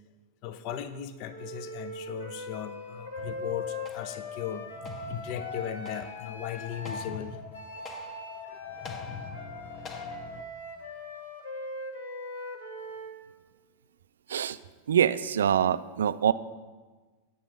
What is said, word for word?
So, following these practices ensures your uh, reports are secure, interactive, and uh, widely usable. Yes, uh,